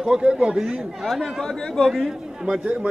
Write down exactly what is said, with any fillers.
Koke gogi. Ana koke gogi.